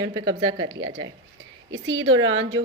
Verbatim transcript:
उन पर कब्ज़ा कर लिया जाए। इसी दौरान जो